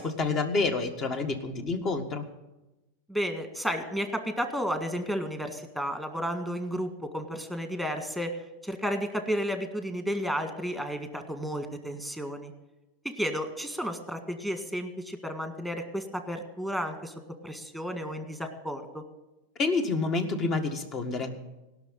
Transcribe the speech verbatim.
Ascoltare davvero e trovare dei punti di incontro. Bene, sai, mi è capitato ad esempio all'università, lavorando in gruppo con persone diverse, cercare di capire le abitudini degli altri ha evitato molte tensioni. Ti chiedo, ci sono strategie semplici per mantenere questa apertura anche sotto pressione o in disaccordo? Prenditi un momento prima di rispondere.